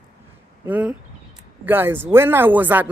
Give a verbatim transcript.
Mm? Guys, when I was at